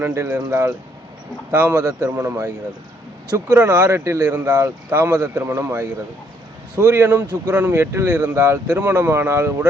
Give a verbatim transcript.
பன்னெண்டில் இருந்தால் தாமத திருமணம் ஆகிறது. சுக்கிரன் ஆறு எட்டில் இருந்தால் தாமத திருமணம் ஆகிறது. சூரியனும் சுக்கிரனும் எட்டில் இருந்தால் திருமணமானால் உடல்